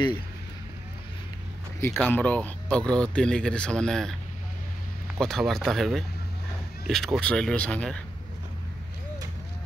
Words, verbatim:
इ कामर अग्रगति नहीं से कथबार्ता हेबे ईस्ट कोस्ट रेलवे संगे।